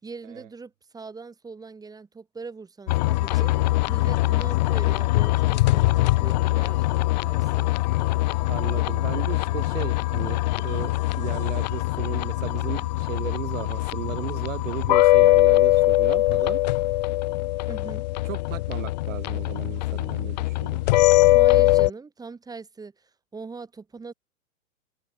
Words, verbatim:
Yerinde Evet. durup sağdan soldan gelen toplara vursan sadece millet ne yapıyor ya? Anladım. Ben de işte şey hani e, yerlerde sürün mesela bizim şeylerimiz var, hasımlarımız var. Beni görse yerlerde sürünen falan. Hı hı. Çok takmamak lazım o zaman insanlar ne düşünüyor? Hayır canım, tam tersi. Oha topa nasıl